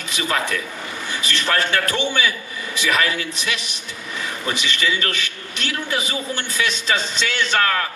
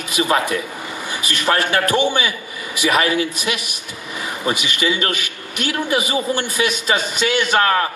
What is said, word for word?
zu Watte. Sie spalten Atome, sie heilen Inzest und sie stellen durch Stiluntersuchungen fest, dass Cäsar